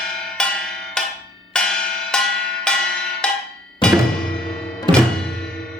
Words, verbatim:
(no speech)